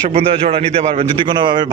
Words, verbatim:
দর্শক বন্ধুরা জোড়া নিতে পারবেন যদি কোনোভাবে